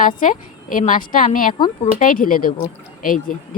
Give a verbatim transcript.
আছে এই মাছটা আমি এখন পুরোটাই ঢেলে দেবো। এই যে